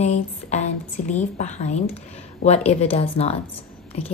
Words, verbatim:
and to leave behind whatever does not.